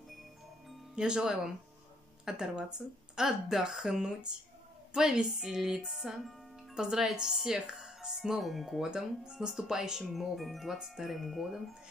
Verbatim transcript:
Я желаю вам оторваться, отдохнуть, повеселиться, поздравить всех с Новым годом, с наступающим новым двадцать вторым годом.